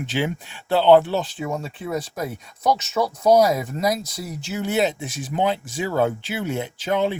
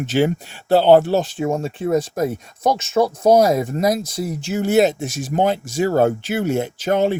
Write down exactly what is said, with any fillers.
Jim, that I've lost you on the Q S B. Foxtrot five, Nancy Juliet. This is Mike Zero, Juliet, Charlie